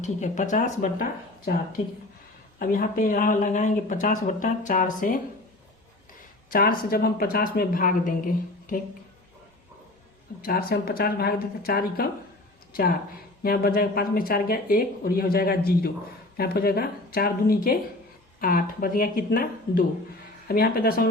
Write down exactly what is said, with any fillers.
ठीक है, पचास बट्टा चार। ठीक है, अब यहाँ पे यहाँ लगाएंगे पचास बट्टा चार से, चार से जब हम पचास में भाग देंगे, ठीक, चार से हम पचास भाग देते, चार ही कम चार, यहाँ बच जाएगा पाँच में चार गया एक और ये हो जाएगा जीरो, यहाँ पर हो जाएगा चार दूनी के आठ, बच गया कितना दो। अब यहाँ पे दशमलव